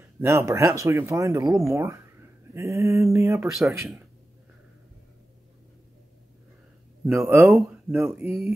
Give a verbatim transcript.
Now perhaps we can find a little more in the upper section. No O, no E,